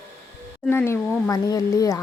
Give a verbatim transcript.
ನೀವು ಮನೆಯಲ್ಲಿ